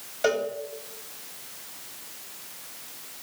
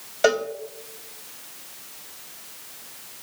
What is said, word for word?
(no speech)